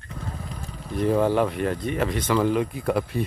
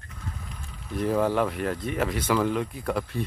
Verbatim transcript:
ये वाला भैया जी अभी समझ लो कि काफ़ी